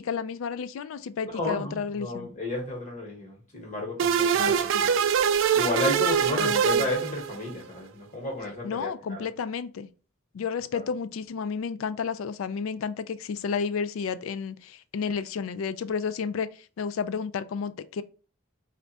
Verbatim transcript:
la misma religión o si practica No, otra no, religión? ella es de otra religión. Sin embargo, tampoco practica. Igual hay como que uno respeta eso entre familias, ¿sabes? No es como para ponerse a pelear No, por algo. completamente. Yo respeto Claro. muchísimo, a mí me encanta las, o sea, a mí me encanta que exista la diversidad en, en elecciones. De hecho, por eso siempre me gusta preguntar cómo te, qué